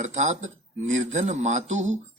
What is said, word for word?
अर्थात निर्धन मातुः